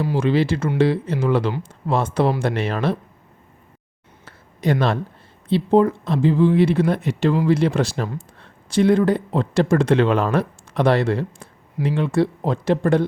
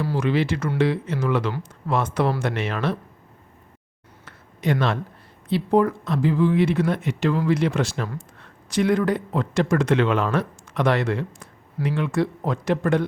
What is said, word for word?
മുറിവേറ്റിട്ടുണ്ട് എന്നുള്ളതും വാസ്തവം തന്നെയാണ്. എന്നാൽ ഇപ്പോൾ അഭിമുഖീകരിക്കുന്ന ഏറ്റവും വലിയ പ്രശ്നം ചിലരുടെ ഒറ്റപ്പെടുത്തലുകളാണ്. അതായത് നിങ്ങൾക്ക് ഒറ്റപ്പെടൽ